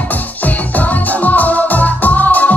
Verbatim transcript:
(no speech)